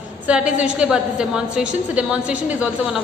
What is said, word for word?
So that is usually about this demonstration. So demonstration is also one of